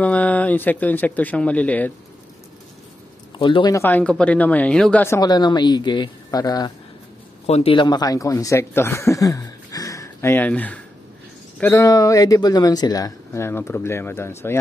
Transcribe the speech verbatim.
Mga insekto-insekto siyang maliliit. Although kinakain ko pa rin naman yan. Hinugasan ko lang ng maigi para konti lang makain kong insekto. Ayan. Pero edible naman sila. Wala namang problema doon. So, ayan.